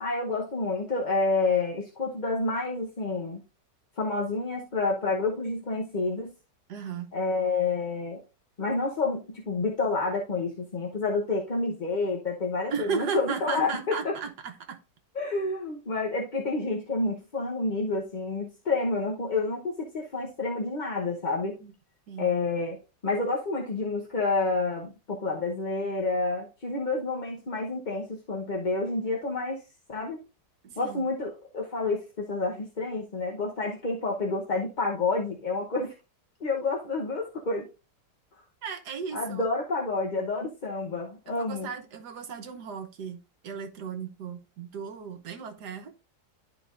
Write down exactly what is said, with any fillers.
Ah, eu gosto muito. É, escuto das mais, assim, famosinhas para grupos desconhecidos. Aham. É, mas não sou, tipo, bitolada com isso, assim. Apesar de eu ter camiseta, ter várias coisas, não sou bitolada. Mas é porque tem gente que é muito fã no nível, assim, muito extremo. Eu não, co- eu não consigo ser fã extremo de nada, sabe? Sim. É, mas eu gosto muito de música popular brasileira. Tive meus momentos mais intensos com o M P B. Hoje em dia eu tô mais, sabe? Gosto Sim. muito, eu falo isso, as pessoas acham estranho isso, né? Gostar de K-pop e gostar de pagode é uma coisa que eu gosto das duas coisas. É, é isso. Adoro pagode, adoro samba, Eu vou amo. gostar, eu vou gostar de um rock eletrônico do, da Inglaterra.